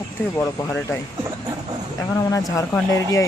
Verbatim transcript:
সব থেকে বড় পাহাড় এটাই। এখনো মনে হয় ঝাড়খণ্ড এরিয়ায়